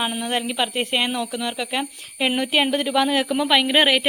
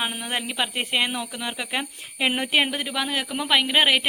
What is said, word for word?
കാണുന്നത് അല്ലെങ്കിൽ പർച്ചേസ് ചെയ്യാൻ നോക്കുന്നവർക്കൊക്കെ എണ്ണൂറ്റി എൺപത് രൂപ എന്ന് കേൾക്കുമ്പോൾ ഭയങ്കര റേറ്റ്